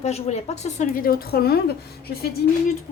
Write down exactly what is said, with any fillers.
Bah, je voulais pas que ce soit une vidéo trop longue. Je fais dix minutes pour